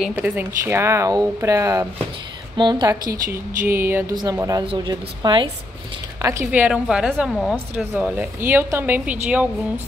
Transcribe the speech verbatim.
alguém presentear ou para montar kit de dia dos namorados ou dia dos pais. Aqui vieram várias amostras, olha, e eu também pedi alguns